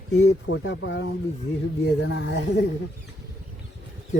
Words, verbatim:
એ ફોટા પાડવામાં બીજી બે જણા આવ્યા છે.